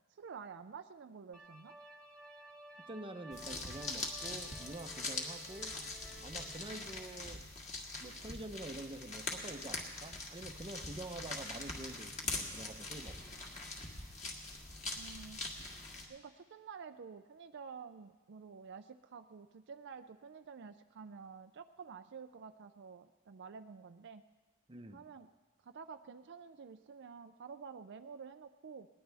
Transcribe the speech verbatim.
술을 아예 안 마시는 걸로 했었나? 첫째 날은 일단 저녁 먹고 문화 구경하고 아마 그날도 뭐 편의점이나 이런 데서 뭐 사서 오지 않을까? 아니면 그날 구경하다가 마른 기회도 있으면 들어가서 술 먹고. 음, 그러니까 첫째 날에도 편의점으로 야식하고 둘째 날도 편의점 야식하면 조금 아쉬울 것 같아서 일단 말해본 건데 음. 그러면 가다가 괜찮은 집 있으면 바로바로 메모를 해놓고